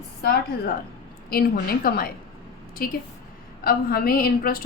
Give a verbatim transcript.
साठ हज़ार इन्होंने कमाए। ठीक है, अब हमें इंटरेस्ट